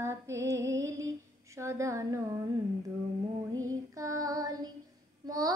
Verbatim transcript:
পেলি সদানন্দময়ী কালী।